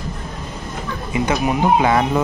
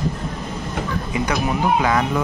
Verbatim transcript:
ఇంతకుముందు ప్లాన్లో